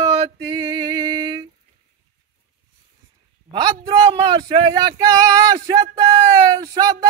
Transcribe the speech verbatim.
ভাদ্র মাসে আকাশেতে সাদা